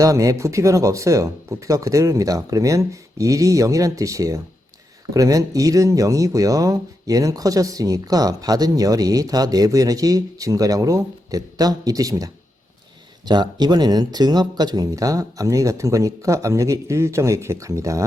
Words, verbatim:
그 다음에 부피 변화가 없어요. 부피가 그대로입니다. 그러면 일이 영이란 뜻이에요. 그러면 일은 영이고요. 얘는 커졌으니까 받은 열이 다 내부 에너지 증가량으로 됐다. 이 뜻입니다. 자, 이번에는 등압 가정입니다. 압력이 같은 거니까 압력이 일정하게 기억합니다.